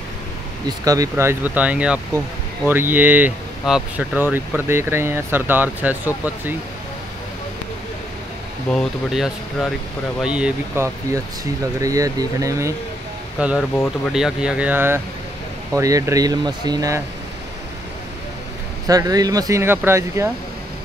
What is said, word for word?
इसका भी प्राइस बताएंगे आपको। और ये आप शटर और रिपर देख रहे हैं सरदार छः सौ पच्चीस, बहुत बढ़िया शटर रिपर है भाई। ये भी काफ़ी अच्छी लग रही है दिखने में, कलर बहुत बढ़िया किया गया है। और ये ड्रिल मशीन है सर, ड्रिल मशीन का प्राइस क्या है?